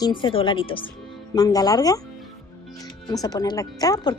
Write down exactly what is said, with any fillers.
quince dolaritos. Manga larga. Vamos a ponerla acá porque